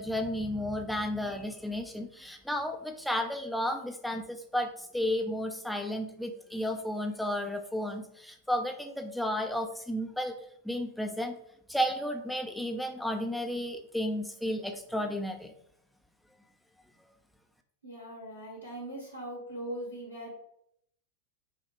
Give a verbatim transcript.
journey more than the destination. Now we travel long distances but stay more silent with earphones or phones, forgetting the joy of simple being present. Childhood made even ordinary things feel extraordinary. Yeah, right. I miss how close we were